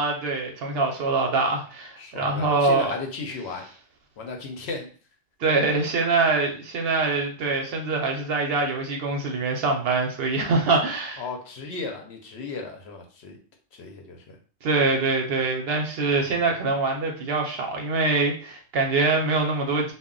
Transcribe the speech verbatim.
啊，对，从小说到大，然后现在还在继续玩，玩到今天。对，现在现在对，甚至还是在一家游戏公司里面上班，所以哦，职业了，你职业了是吧？职职业就是。对对对，但是现在可能玩的比较少，因为感觉没有那么多